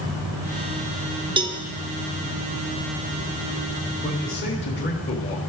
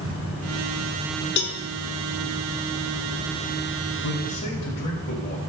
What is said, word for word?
When you say to drink the water,